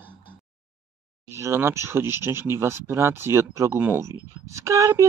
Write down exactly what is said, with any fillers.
Żona przychodzi szczęśliwa z pracy i od progu mówi: skarbie,